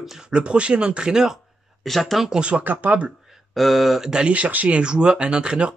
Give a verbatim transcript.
le prochain entraîneur, j'attends qu'on soit capable euh, d'aller chercher un joueur, un entraîneur